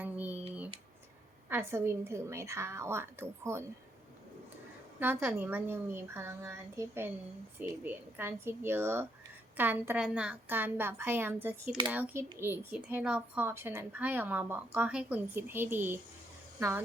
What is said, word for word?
มันมีอัศวินถือไม้เท้าอ่ะทุกคนนอกจากนี้มันยังมีพลังงานที่เป็นสี่เหรียญการคิดเยอะการตระหนักการแบบพยายามจะคิดแล้วคิดอีกคิดให้รอบคอบฉะนั้นไพ่ออกมาบอกก็ให้คุณคิดให้ดีเนาะ